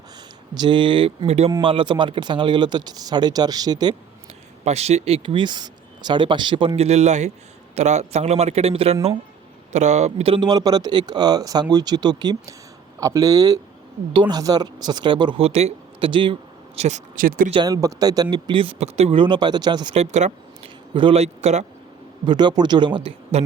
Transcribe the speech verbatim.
जे मीडियम मालाचं मार्केट सांगायला गेलं तर साडेचारशे ते पाचशे एकवीस साडेपाचशे पण गेलेलं आहे. तर चांगलं मार्केट आहे मित्रांनो. तर मित्रांनो तुम्हाला परत एक सांगू इच्छितो की आपले दोन हजार सबस्क्रायबर होते. तर जे शेस शेतकरी चॅनल बघताय त्यांनी प्लीज फक्त व्हिडिओ न पाहता चॅनल सबस्क्राईब करा, व्हिडिओ लाईक करा. भेटूया पुढच्या व्हिडिओमध्ये. धन्यवाद.